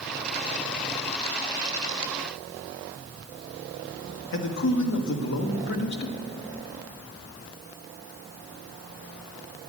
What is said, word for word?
And the cooling of the globe produced it.